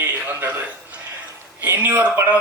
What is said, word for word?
வந்தது. இனி ஒரு படம்